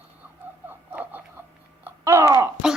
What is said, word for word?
Aa!